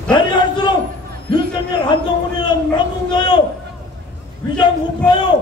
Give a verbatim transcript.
다리할수록 윤석열 한동훈이라는 남문가요, 위장 우파요.